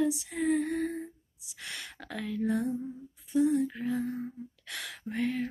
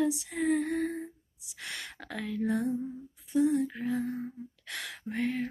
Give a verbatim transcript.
His hands, I love the ground where